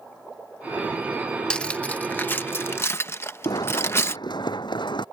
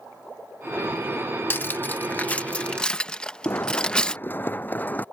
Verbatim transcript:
(no speech)